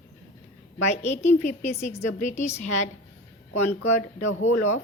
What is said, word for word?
By eighteen fifty-six, the British had conquered the whole of